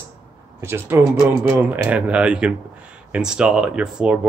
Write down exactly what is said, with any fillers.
It's just boom, boom, boom, and uh, you can install your floorboard